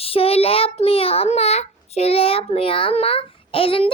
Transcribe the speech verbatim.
şöyle yapmıyor ama şöyle yapmıyor ama elinde